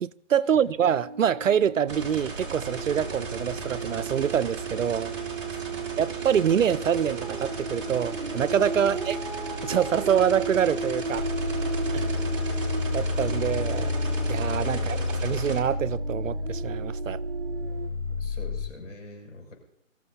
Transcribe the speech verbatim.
行った当時は、まあ、帰るたびに結構その中学校の友達とかとも遊んでたんですけど、やっぱりにねん、さんねんとか経ってくると、なかなかね、ちょっと誘わなくなるというか、だったんで、いやーなんか寂しいなってちょっと思ってしまいました。そうですよね。わかる。